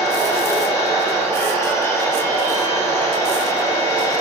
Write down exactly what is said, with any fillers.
(no speech)